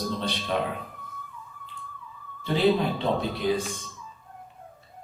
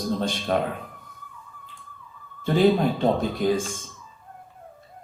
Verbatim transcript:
Namaskar. Today my topic is